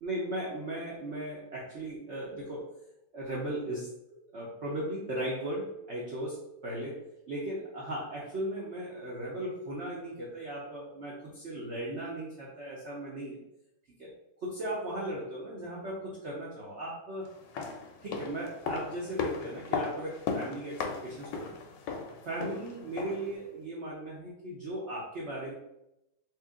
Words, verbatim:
नहीं, मैं मैं मैं एक्चुअली अ, देखो, rebel is a, probably the right word I chose पहले। लेकिन हाँ, एक्चुअल में मैं रेबेल होना नहीं कहता या आप मैं खुद से लड़ना नहीं चाहता, ऐसा मैं नहीं है, ठीक है? खुद से आप वहाँ लड़ते हो ना जहाँ पे आप कुछ करना चाहो। आप ठीक है, मैं आप जैसे बोलते हैं ना कि आप अगर फैमिली एक्सपेक्टेशंस को, फैमिली मेरे लिए ये मानना है कि जो आपके बारे